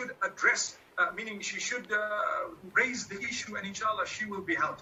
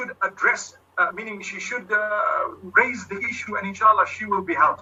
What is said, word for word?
address, uh, meaning she should uh, raise the issue, and inshallah she will be helped.